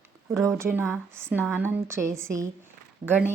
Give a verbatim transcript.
రోజున స్నానం చేసి గణే